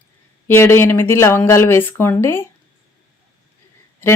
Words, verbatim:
ఏడు ఎనిమిది లవంగాలు వేసుకోండి.